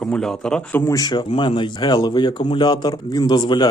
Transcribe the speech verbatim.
акумулятора, тому що в мене гелевий акумулятор, він дозволяє